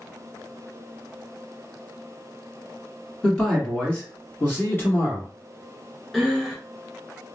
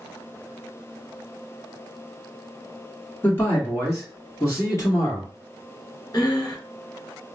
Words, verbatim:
Goodbye, boys. We'll see you tomorrow.